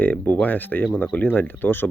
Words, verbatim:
Буває, стаємо на коліна для того, щоб